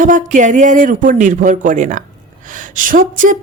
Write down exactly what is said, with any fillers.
বা ক্যারিয়ারের উপর নির্ভর করে না। সবচেয়ে